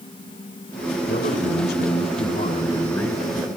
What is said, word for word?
Everything's going too hard to breathe.